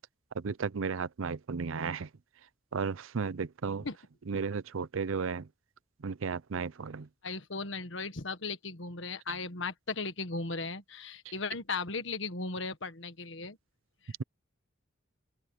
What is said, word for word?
अभी तक मेरे हाथ में आईफोन नहीं आया है। और मैं देखता हूँ मेरे से छोटे जो है उनके हाथ में आईफोन है। आईफोन एंड्रॉइड सब लेके घूम रहे हैं, आई मैक तक लेके घूम रहे हैं, इवन टैबलेट लेके घूम रहे हैं पढ़ने के लिए।